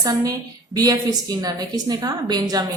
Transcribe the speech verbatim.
ने B F Skinner ने किसने कहा, बेंजामिन